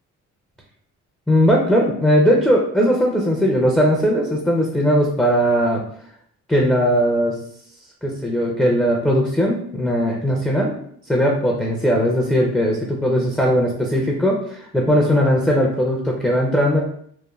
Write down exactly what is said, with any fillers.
Mm, Va, claro. Eh, de hecho, es bastante sencillo. Los aranceles están destinados para que las, qué sé yo, que la producción na- nacional se vea potenciada. Es decir, que si tú produces algo en específico, le pones un arancel al producto que va entrando